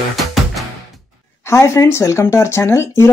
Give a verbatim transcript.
Hi friends, welcome to our channel.